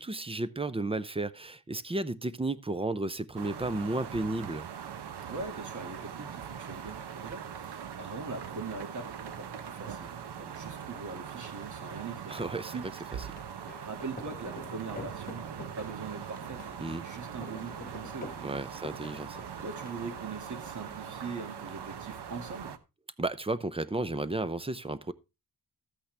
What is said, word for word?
Tout si j'ai peur de mal faire. Est-ce qu'il y a des techniques pour rendre ces premiers pas moins pénibles? Ouais, bien sûr, il y a une technique qui fonctionne bien. Déjà, par exemple, la première étape pour pas que tu fasses, heu, juste ouvrir le fichier sans rien écrire. Ouais, c'est vrai que c'est facile. Rappelle-toi que la première version, pas besoin d'être parfaite, Mmh. c'est juste un début pour commencer. Ouais, c'est intelligent ça. Toi, tu voudrais qu'on essaie de simplifier tes objectifs ensemble? Bah, tu vois, concrètement, j'aimerais bien avancer sur un pro